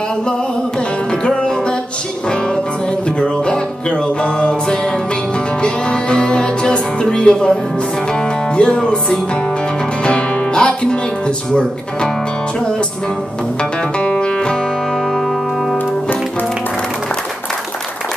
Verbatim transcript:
I love and the girl that she loves and the girl that girl loves and me. Yeah, just three of us, you'll see. I can make this work, trust me.